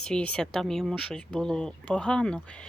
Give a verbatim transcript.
свівся, там йому щось було погано,